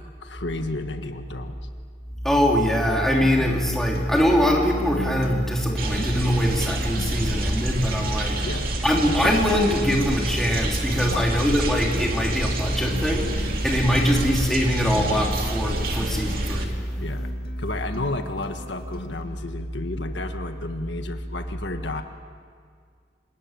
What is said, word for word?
crazier than Game of Thrones. Oh yeah, I mean it was like, I know a lot of people were kind of disappointed in the way the second season ended, but I'm like, yeah. I'm I'm willing to give them a chance because I know that like it might be a budget thing, and they might just be saving it all up for for season three. Yeah, because like I know like a lot of stuff goes down in season three. Like that's where like the major like people are dying.